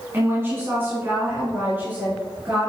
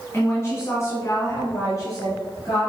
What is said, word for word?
And when she saw Sir Galahad ride, she said, God